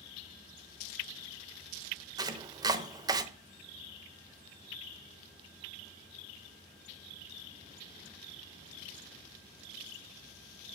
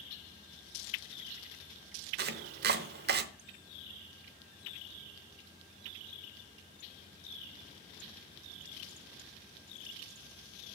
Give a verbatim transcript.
(no speech)